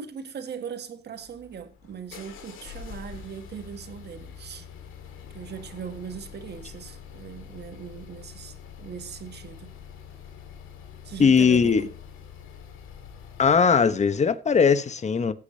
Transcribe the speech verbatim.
curto muito fazer oração para São Miguel, mas eu curto chamar e a intervenção dele. Eu já tive algumas experiências, né, nesse, nesse sentido. Você já teve E alguma? ah, às vezes ele aparece, sim. Não,